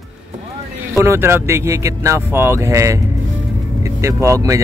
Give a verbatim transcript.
दोनों तरफ देखिए कितना फॉग है, इतने फॉग में